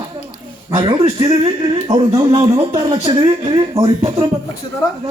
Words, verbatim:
ನಾವೆಲ್ಲರೂ ಇಷ್ಟಿದೀವಿ. ಅವ್ರು ನಾವು ನಾವು ನಲವತ್ತಾರು ಲಕ್ಷ ಇದೀವಿ, ಅವ್ರು ಇಪ್ಪತ್ತೊಂಬತ್ತು ಲಕ್ಷ ಇದಾರ.